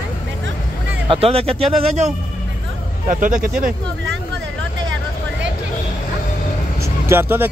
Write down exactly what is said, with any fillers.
¿Atole de qué tiene, señor? ¿Atole de qué tiene? Blanco de elote y arroz con leche. ¿Qué atole?